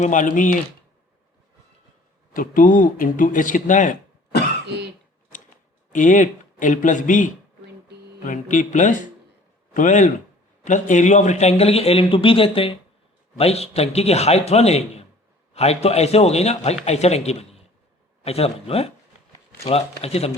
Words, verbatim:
में मालूम ही है, तो टू इंटू एच कितना है eight, eight L plus B twenty plus twelve plus area of rectangle की एल इंटू बी देते हैं। भाई टंकी की हाइट थोड़ा लेंगे, हाइट तो ऐसे हो गई ना भाई, ऐसे टंकी बनी है, ऐसे समझ लो है, थोड़ा ऐसे समझ